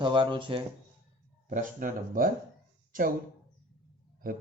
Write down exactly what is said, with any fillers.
થવાનો છે? પ્રશ્ન નંબર ચૌદ.